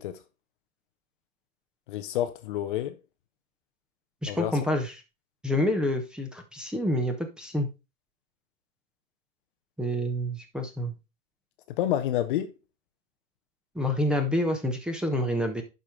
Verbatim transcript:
peut-être. Resort, Vloré. Je On verra comprends ça. pas. Je, je mets le filtre piscine, mais il n'y a pas de piscine. Et je sais pas ça. C'était pas Marina Bay? Marina Bay, ouais, ça me dit quelque chose de Marina Bay.